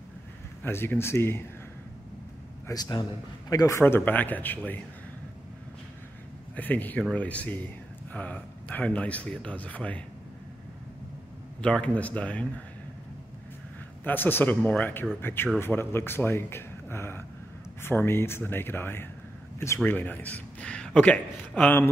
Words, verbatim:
As you can see, outstanding. If I go further back, actually, I think you can really see uh, how nicely it does. If I darken this down, that's a sort of more accurate picture of what it looks like uh, for me to the naked eye. It's really nice. Okay. Um,